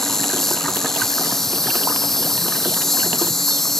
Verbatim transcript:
(no speech)